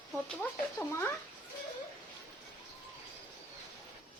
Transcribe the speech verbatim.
ধরতে পারছিস মা?